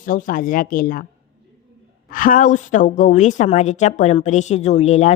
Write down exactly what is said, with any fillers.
उत्सव साजरा केला. हा उत्सव गवळी समाजाच्या परंपरेशी जोडलेला